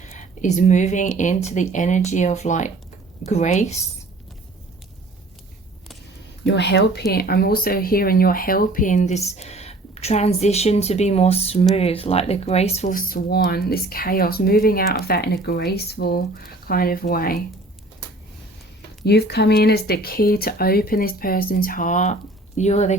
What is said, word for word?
is moving into the energy of like grace. You're helping, I'm also hearing you're helping this transition to be more smooth, like the graceful swan, this chaos, moving out of that in a graceful kind of way. You've come in as the key to open this person's heart. You're the